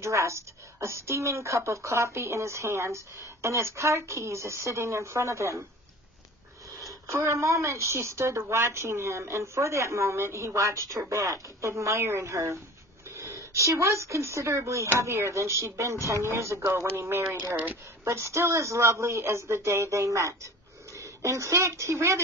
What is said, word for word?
dressed, a steaming cup of coffee in his hands, and his car keys is sitting in front of him. For a moment, she stood watching him, and for that moment, he watched her back, admiring her. She was considerably heavier than she'd been ten years ago when he married her, but still as lovely as the day they met. In fact, he rather